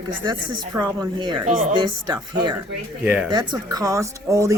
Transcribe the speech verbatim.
Because that's this problem here, is this stuff here. Yeah. That's what caused all the